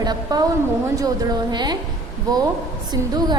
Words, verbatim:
हड़प्पा और मोहनजोदड़ो हैं वो सिंधु